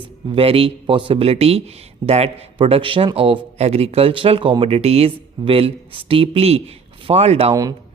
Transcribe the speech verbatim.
very possibility that production of agricultural commodities will steeply fall down